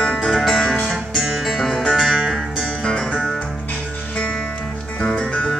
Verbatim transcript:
(no speech)